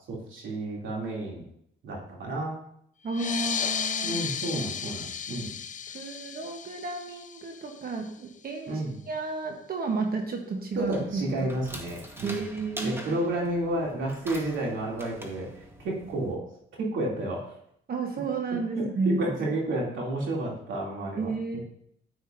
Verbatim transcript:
そっちがメインだったかな。ああ、うん、そうなんそうなん。うんプログラミングとかエンジニアとはまたちょっと違う。ちょっと違いますね。で、プログラミングは学生時代のアルバイトで結構、結構やったよ。あ、そうなんですね。結構やった、結構やった。面白かった、あれは。えー